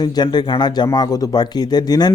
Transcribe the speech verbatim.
ಜನರಿಗೆ ಹಣ ಜಮಾ ಆಗೋದು ಬಾಕಿ ಇದೆ. ದಿನ